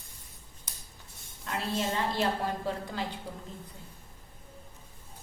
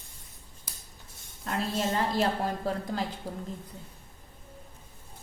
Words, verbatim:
आणि याला या पॉईंटपर्यंत मॅच करून घ्यायचं आहे.